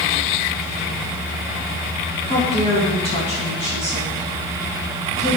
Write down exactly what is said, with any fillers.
How dare you touch me, she said.